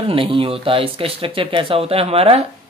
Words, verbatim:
नहीं होता। इसका स्ट्रक्चर कैसा होता है हमारा,